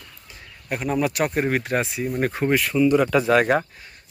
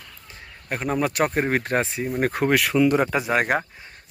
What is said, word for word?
এখন আমরা চকের ভিতরে আছি, মানে খুবই সুন্দর একটা জায়গা।